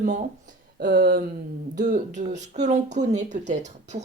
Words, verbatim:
euh, de, de ce que l'on connaît peut-être pour